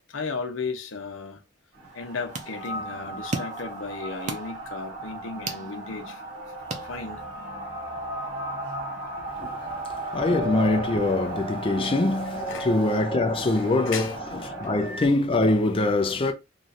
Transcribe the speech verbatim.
I always uh, end up getting uh, distracted by uh, unique uh, painting and vintage find. I admired your dedication to a capsule wardrobe. I think I would have struck